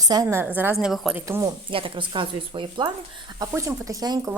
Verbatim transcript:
все зараз не виходить. Тому я так розказую свої плани, а потім потихеньку